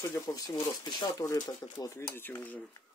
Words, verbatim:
судя по всему, распечатывали, так как вот видите уже